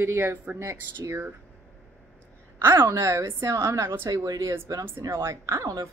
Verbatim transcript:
video for next year. I don't know. It sound, I'm not going to tell you what it is, but I'm sitting there like, I don't know if